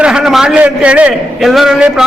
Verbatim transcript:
ಮಾಡಲಿ ಅಂತೇಳಿ ಎಲ್ಲರಲ್ಲಿ